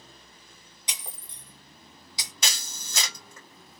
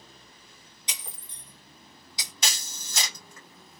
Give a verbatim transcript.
(no speech)